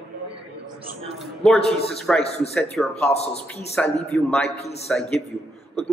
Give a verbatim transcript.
Lord Jesus Christ, who said to your apostles, "Peace I leave you, my peace I give you,"